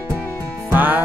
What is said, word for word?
Five